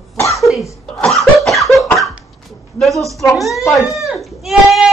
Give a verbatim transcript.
Please. There's a strong spice. Yeah.